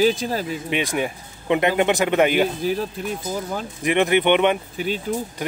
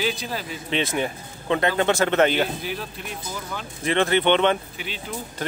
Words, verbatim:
बेचना है बेचने। कॉन्टैक्ट नंबर सर बताइएगा। Zero three four one zero three four one three to